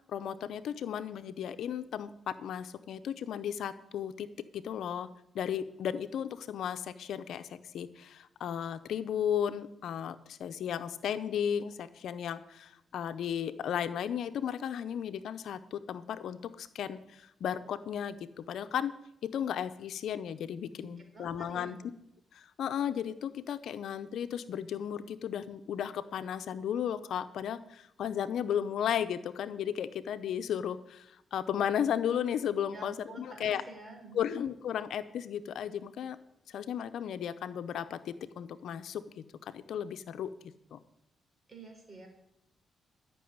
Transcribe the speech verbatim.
promotornya itu cuman menyediain tempat masuknya itu cuman di satu titik gitu loh, dari dan itu untuk semua section kayak seksi, eee, tribun, eee, seksi yang standing, section yang, eee, di lain-lainnya itu mereka hanya menyediakan satu tempat untuk scan barcode-nya gitu. Padahal kan itu nggak efisien ya, jadi Dikit bikin lama banget ya. ngantri heeh, jadi tuh kita kayak ngantri terus berjemur gitu dan udah kepanasan dulu loh, Kak, padahal konsernya belum mulai gitu kan. Jadi kayak kita disuruh, eee, pemanasan dulu nih sebelum Ya konser ampun, kan kayak ngetes ya. kurang kurang etis gitu aja. Makanya seharusnya mereka menyediakan beberapa titik untuk masuk gitu kan, itu lebih seru gitu. Iya sih ya.